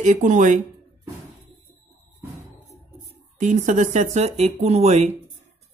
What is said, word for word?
एकूण वय, तीन सदस्याचं एकूण वय